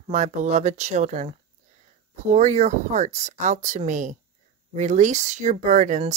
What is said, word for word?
my beloved children. Pour your hearts out to me. Release your burdens